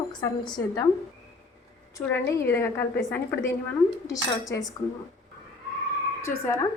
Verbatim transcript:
ఒకసారి మిక్స్ చేద్దాం. చూడండి ఈ విధంగా కలిపేసాను. ఇప్పుడు దీన్ని మనం డిష్ అవుట్ చేసుకుందాం. చూసారా?